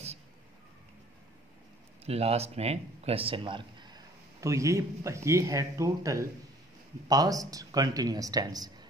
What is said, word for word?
Last में question mark. तो ये ये है टोटल पास्ट कंटिन्यूअस टेंस।